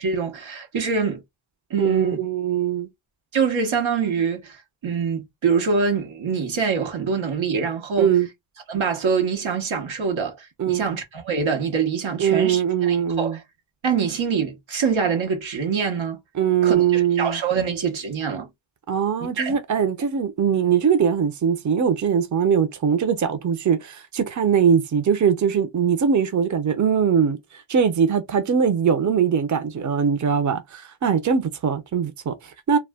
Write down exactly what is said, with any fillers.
这种就是，嗯，嗯。就是相当于，嗯，比如说你现在有很多能力，然后可嗯。能把所有你想享受的、你嗯。想成为的、你的理想全实嗯现了以后，嗯嗯。那你心里剩下的那个执念呢，可能就是小嗯。时候的那些执念了。哦，就是哎，就是你你这个点很新奇，因为我之前从来没有从这个角度去去看那一集，就是就是你这么一说，我就感觉，嗯，这一集它它真的有那么一点感觉了，你知道吧？哎，真不错真不错，那